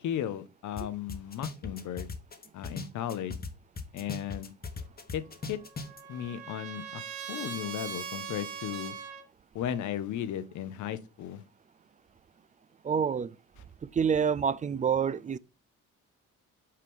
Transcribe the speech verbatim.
Kill um, Mockingbird uh, in college, and it hit me on a whole new level compared to when I read it in high school. Oh, To Kill a Mockingbird is